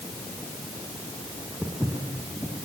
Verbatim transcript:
(no speech)